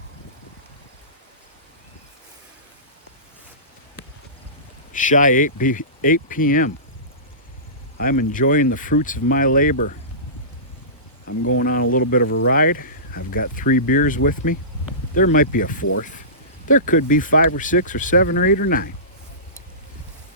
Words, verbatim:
Shy eight p m I'm enjoying the fruits of my labor. I'm going on a little bit of a ride. I've got three beers with me. There might be a fourth. There could be five or six or seven or eight or nine.